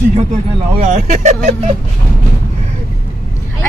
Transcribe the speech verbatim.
Chico, estoy con la hoga.